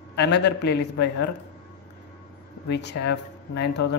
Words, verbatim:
another playlist by her which have nine thousand